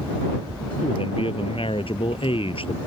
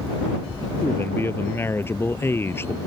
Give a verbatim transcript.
Who will then be of a marriageable age, the